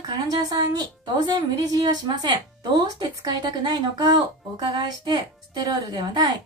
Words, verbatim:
患者さんに当然無理強いはしません。どうして使いたくないのかをお伺いして、ステロールではない